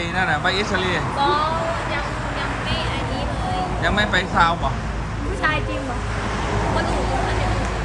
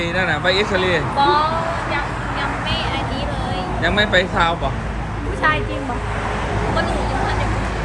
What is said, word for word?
นั่นน่ะใบเอ็กซเรย์บอยังยังไม่อันนี้เลยยังไม่ไปซาวป่ะผู้ชายจริงป่ะก็รู้อยู่ค่ะ